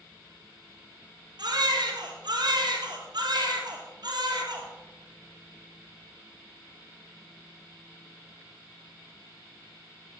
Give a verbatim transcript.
(no speech)